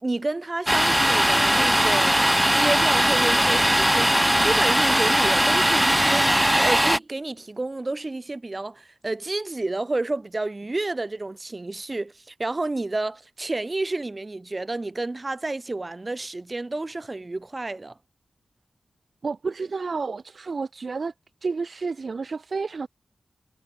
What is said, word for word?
你跟他相处的这个阶段或者说时间，基本上给你的都是一些呃，可以给你提供的都是一些比较呃积极的，或者说比较愉悦的这种情绪。然后你的潜意识里面，你觉得你跟他在一起玩的时间都是很愉快的。我不知道，就是我觉得这个事情是非常